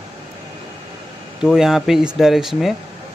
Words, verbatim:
तो यहाँ पे इस डायरेक्शन में